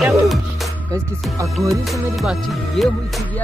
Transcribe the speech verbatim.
Guys किसी अघोरी से मेरी बातचीत ये हुई थी।